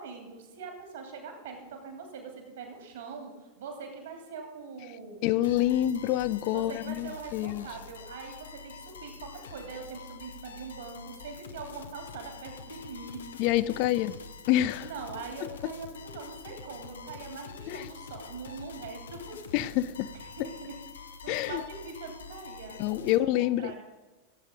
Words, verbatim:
Se a pessoa chegar perto e tocar em você, você estiver no chão, você que vai ser o... Eu lembro agora, meu Deus. Você vai ser o responsável. Aí você tem que subir qualquer coisa. Aí eu tenho que subir em cima de um banco. Sempre tinha alguma calçada perto de mim. E aí tu caía? Não, aí eu caía no chão, não sei como. Eu caía mais no chão, só, no reto. O mais difícil eu caía. Não, eu lembro...